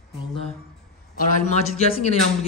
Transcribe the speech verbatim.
Vallahi. Arayalım acil gelsin, gene yağmur